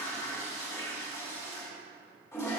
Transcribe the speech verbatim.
(no speech)